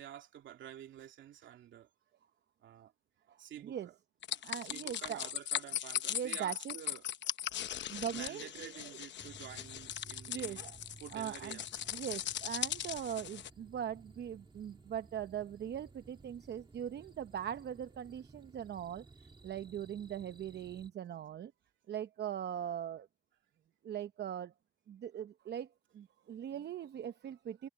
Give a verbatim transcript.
ask about driving license and uh, uh, C book, Yes, uh, C book yes, and that, Aadhaar card and Pan card. yes, They that's ask it. uh, The main, mandatory thing is to join in the yes, food uh, delivery and app. yes, and uh, it, but we, but uh, the real pity things is during the bad weather conditions and all, like during the heavy rains and all, like uh, like uh, th- like really we- I feel pity